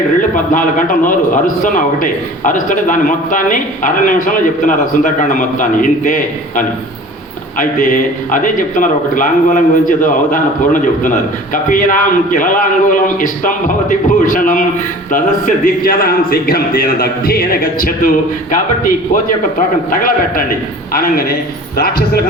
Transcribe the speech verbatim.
రెండు పద్నాలుగు గంటల నోరు అరుస్తున్నా ఒకటే అరుస్తుంటే దాని మొత్తాన్ని అర నిమిషంలో చెప్తున్నారు ఆ సుందరకాండ మొత్తాన్ని ఇంతే అని. అయితే అదే చెప్తున్నారు ఒకటి లాంగూలం గురించి ఏదో అవధాన పూర్ణ చెబుతున్నారు. కపీనాం కిలలాంగూలం ఇష్టం భవతి భూషణం తదస్య దీప్యదాం శీఘ్రం తేన దగ్ధేన గచ్చతు. కాబట్టి ఈ కోతి యొక్క తోకను తగలబెట్టండి అనగానే రాక్షసులకు